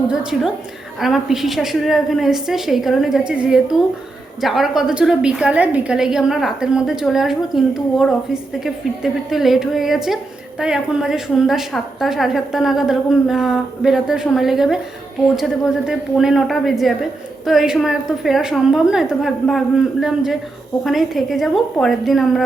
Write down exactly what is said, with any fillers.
পুজো ছিল আর আমার পিসি শাশুড়িরা এখানে এসছে, সেই কারণে যাচ্ছি। যেহেতু যাওয়ার কথা ছিল বিকালে, বিকালে গিয়ে আমরা রাতের মধ্যে চলে আসবো, কিন্তু ওর অফিস থেকে ফিরতে ফিরতে লেট হয়ে গেছে, তাই এখন বাজে সন্ধ্যা সাতটা সাড়ে সাতটা নাগাদ এরকম বেরোতে সময় লেগে যাবে, পৌঁছাতে পৌঁছাতে পৌনে নটা বেজে যাবে। তো এই সময় তো ফেরা সম্ভব নয়, তো ভাবলাম যে ওখানেই থেকে যাব, পরের দিন আমরা